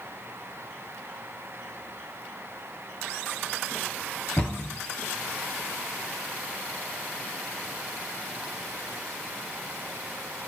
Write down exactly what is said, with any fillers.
(no speech)